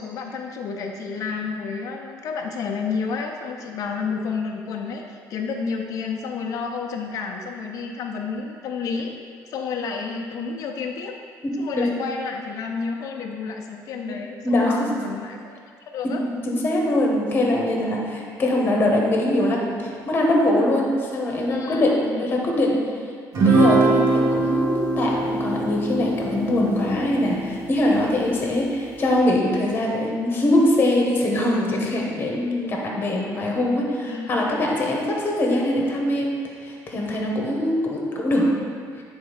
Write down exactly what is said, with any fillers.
bạn thân chủ tại chị làm với ờ, các bạn trẻ là nhiều ấy, xong chị bảo là một vòng luẩn quẩn ấy, kiếm được nhiều tiền, xong rồi lo âu trầm cảm, xong rồi đi tham vấn tâm lý, xong rồi lại tốn nhiều tiền tiếp, xong rồi lại quay lại phải làm nhiều hơn để bù lại số tiền đấy, xong rồi Đó, dần lại không được á. chính xác luôn. Cái này nên là cái hôm đó đợt em nghĩ nhiều lắm, mất ăn mất ngủ luôn. Xong rồi em ra quyết định, em ra quyết định bây giờ thì em cũng tạm, còn lại nhiều khi mà em cảm thấy buồn quá hay là như thế nào đó thì em sẽ cho nghỉ một thời gian để em bút xe đi Sài Gòn chẳng hạn để em gặp bạn bè một vài hôm ấy, hoặc là các bạn sẽ sắp xếp thời gian để thăm em thì em thấy nó cũng cũng cũng được.